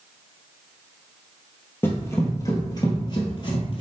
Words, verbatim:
(no speech)